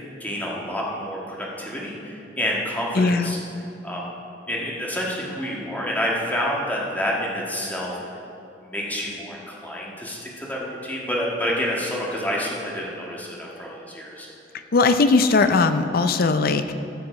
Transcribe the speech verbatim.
gain a lot more productivity and Yeah. confidence um, in, in essentially who you are. And I've found that that in itself makes you more inclined to stick to that routine. But uh, but again, it's subtle because I certainly didn't notice it after all these years. Well, I think you start, um, also, like